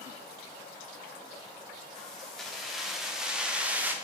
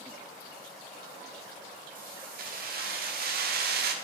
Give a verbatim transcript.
(no speech)